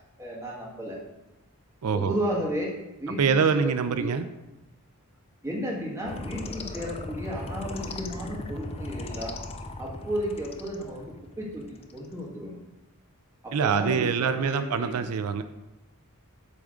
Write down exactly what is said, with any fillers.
அ நான் நம்பல. ஓஹோ! பொதுவாகவே அப்ப எத வீட்டில் நீங்க நம்புறீங்க? சேரக்கூடிய என்ன அப்டின்னா, வீட்டில் சேரக்கூடிய அனாவசியமான பொருட்கள் எல்லாம் அப்போதைக்கு அப்போது நம்ம வந்து குப்பை தொட்டிக்கு கொண்டு வந்துரணும். இல்ல. அது அப்பதான் அது எல்லாருமே தான் பண்ண தான் செய்வாங்க.